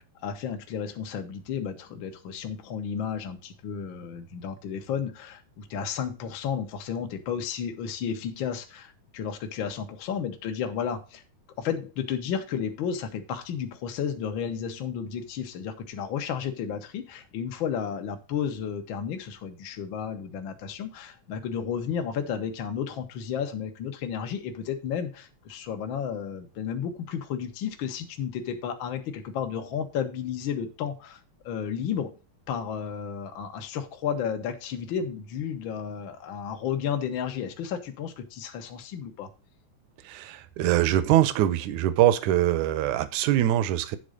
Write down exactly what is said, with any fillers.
à faire et toutes les responsabilités, bah, d'être d'être si on prend l'image un petit peu, heu, du d'un téléphone où tu es à cinq pour cent donc forcément tu es pas aussi aussi efficace que lorsque tu es à cent pour cent mais de te dire voilà, en fait, de te dire que les pauses, ça fait partie du process de réalisation d'objectifs. C'est-à-dire que tu vas recharger tes batteries et une fois la la pause, heu, terminée, que ce soit du cheval ou de la natation, bah, que de revenir en fait avec un autre enthousiasme, avec une autre énergie et peut-être même que ce soit voilà, heu, peut-être même beaucoup plus productif que si tu ne t'étais pas arrêté quelque part de rentabiliser le temps, heu, libre par, heu, un un surcroît d'a d'activité dû d'un à un regain d'énergie. Est-ce que ça, tu penses que tu y serais sensible ou pas? Heu, je pense que oui. Je pense que, heu, absolument je serais